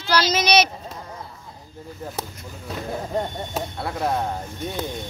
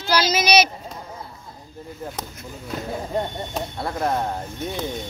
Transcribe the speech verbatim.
one minute. Alakada, ini